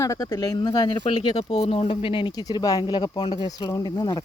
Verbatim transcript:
നടക്കത്തില്ല. ഇന്ന് കാഞ്ഞിരപ്പള്ളിക്കൊക്കെ പോകുന്നതുകൊണ്ടും പിന്നെ എനിക്ക് ഇച്ചിരി ബാങ്കിലൊക്കെ പോകേണ്ട കേസുള്ളതുകൊണ്ട് ഇന്ന് നടക്കും.